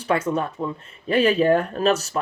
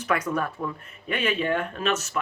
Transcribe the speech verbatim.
spike on that one. Yeah, yeah, yeah, another spike.